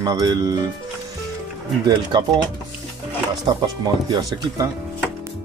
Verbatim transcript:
Del, del capó, las tapas, como decía, se quitan.